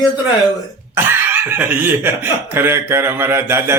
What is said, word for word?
ખરેખર અમારા દાદા